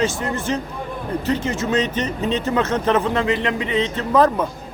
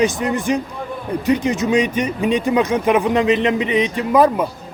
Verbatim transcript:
Mesleğimizin Türkiye Cumhuriyeti Milli Eğitim Bakanı tarafından verilen bir eğitim var mı?